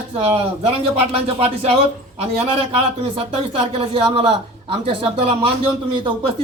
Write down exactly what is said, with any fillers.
जरांगे पाटलांच्या पाठीशी आहोत आणि येणाऱ्या काळात तुम्ही सत्तावीस तारखेला जे आम्हाला आमच्या शब्दाला मान देऊन तुम्ही इथं उपस्थित